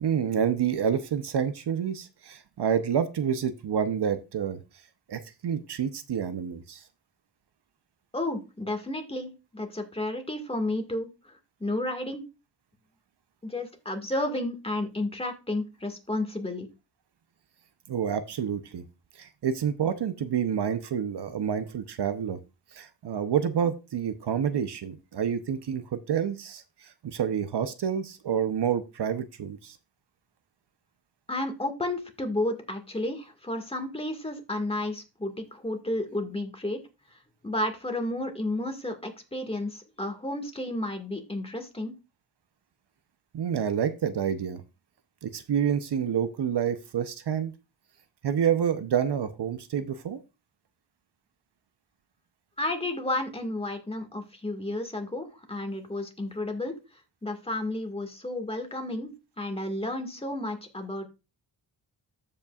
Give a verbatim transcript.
Mm, and the elephant sanctuaries? I'd love to visit one that uh, ethically treats the animals. Oh, definitely. That's a priority for me too. No riding, just observing and interacting responsibly. Oh, absolutely. It's important to be mindful, uh, a mindful traveler. Uh, what about the accommodation? Are you thinking hotels? I'm sorry, hostels or more private rooms? I am open f- to both actually. For some places, a nice boutique hotel would be great, but for a more immersive experience, a homestay might be interesting. Hmm, I like that idea. Experiencing local life firsthand. Have you ever done a homestay before? I did one in Vietnam a few years ago and it was incredible. The family was so welcoming and I learned so much about